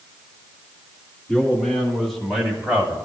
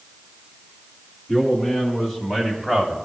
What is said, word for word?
The old man was mighty proud of